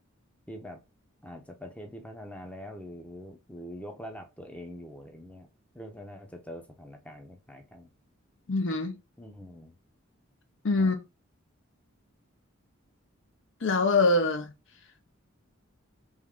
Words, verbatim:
ที่แบบอาจจะประเทศที่พัฒนาแล้วหรือหรือยกระดับตัวเองอยู่อะไรเงี้ยเรื่องก็น่าจะเจอสถานการณ์คล้ายๆกันอือหืออืมอืมครับแล้วเออ